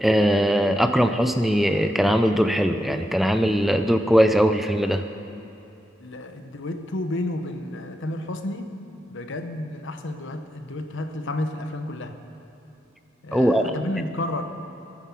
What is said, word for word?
آه، أكرم حسني كان عامل دور حلو، يعني كان عامل دور كويس أوي في الفيلم ده. ال- الدويتو بينه وبين آه، تامر حسني بجد من احسن الدويتوهات الدويتوهات اللي اتعملت في الافلام كلها. هو آه، اتمنى يتكرر.